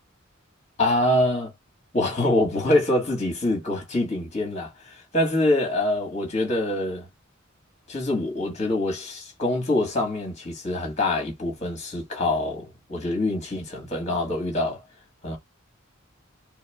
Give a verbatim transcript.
啊，我我不会说自己是国际顶尖啦，但是呃，我觉得就是我我觉得我喜工作上面其实很大一部分是靠我觉得运气成分，刚好都遇到